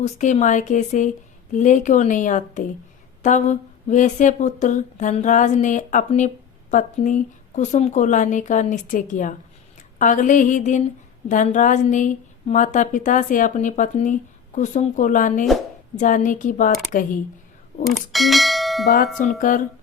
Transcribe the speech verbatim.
उसके मायके से ले क्यों नहीं आते। तब वैश्य पुत्र धनराज ने अपनी पत्नी कुसुम को लाने का निश्चय किया। अगले ही दिन धनराज ने माता पिता से अपनी पत्नी कुसुम को लाने जाने की बात कही। उसकी बात सुनकर